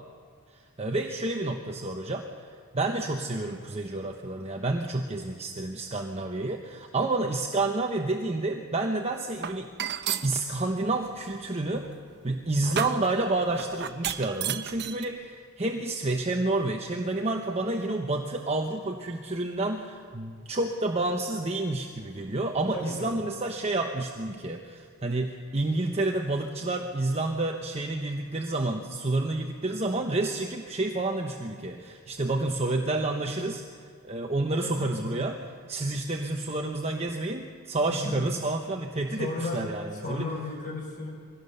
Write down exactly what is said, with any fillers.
Ve şöyle bir noktası var hocam. Ben de çok seviyorum kuzey coğrafyalarını. Yani ben de çok gezmek isterim İskandinavya'yı. Ama bana İskandinavya dediğinde ben nedense böyle İskandinav kültürünü İzlanda'yla bağdaştırmış bir adamım. Çünkü böyle hem İsveç hem Norveç hem Danimarka bana yine o Batı Avrupa kültüründen çok da bağımsız değilmiş gibi geliyor. Ama İzlanda mesela şey yapmıştı ülke. Hani İngiltere'de balıkçılar İzlanda şeyine girdikleri zaman, sularına girdikleri zaman res çekip şey falan demiş bir ülke. İşte bakın Sovyetlerle anlaşırız, onları sokarız buraya. Siz işte bizim sularımızdan gezmeyin, savaş çıkarırız falan filan bir tehdit etmişler yani. Böyle